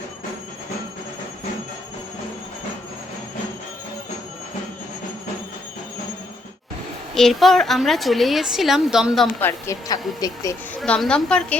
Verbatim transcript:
এরপর আমরা চলে এসেছিলাম দমদম পার্কের ঠাকুর দেখতে। দমদম পার্কে